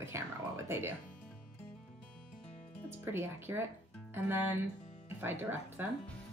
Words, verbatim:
the camera, what would they do? That's pretty accurate. And then if I direct them,